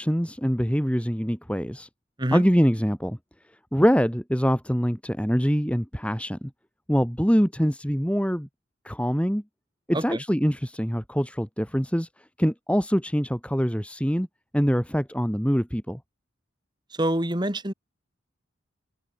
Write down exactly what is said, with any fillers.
actions and behaviors in unique ways. I'll Hmm. give you an example. Red is often linked to energy and passion, while blue tends to be more calming. It's Okay. actually interesting how cultural differences can also change how colors are seen and their effect on the mood of people. So you mentioned